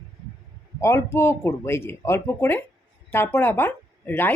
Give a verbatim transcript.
অল্প করব, এই যে অল্প করে তারপর আবার রাইস